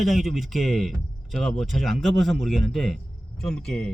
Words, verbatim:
장이 좀 이렇게 제가 뭐 자주 안 가봐서 모르겠는데 좀 이렇게